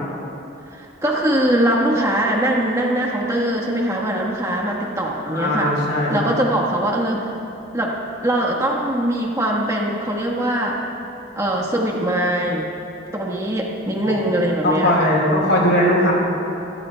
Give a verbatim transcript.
ก็คือรับลูกค้านั่งนั่งหน้าเคาน์เตอร์ใช่ไหมคะว่าลูกค้ามาติดต่ออย่างเงี้ยค่ะเราก็จะบอกเขาว่าเออเราเราต้องมีความเป็นเขาเรียกว่าเอ่อเซอร์วิสมายตรงนี้นิดนึงอะไรแบบนี้ต้องคอยต้องคอยดูแลลูกค้า